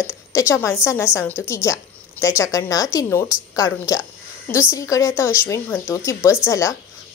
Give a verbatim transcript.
त्याच्या माणसांना सांगतो की घ्या, त्याच्याकडनं ती नोट्स काढून घ्या. दुसरीकडे आता अश्विन म्हणतो की बस झाला,